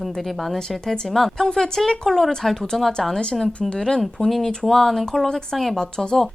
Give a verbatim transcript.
분들이 많으실 테지만 평소에 칠리 컬러를 잘 도전하지 않으시는 분들은 본인이 좋아하는 컬러 색상에 맞춰서